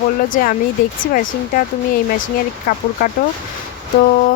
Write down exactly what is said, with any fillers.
বললো যে আমি দেখছি মেশিনটা, তুমি এই মেশিনের কাপড় কাটো। তো